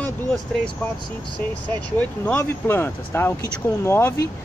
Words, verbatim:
Uma, duas, três, quatro, cinco, seis, sete, oito, nove plantas, tá? Um kit com nove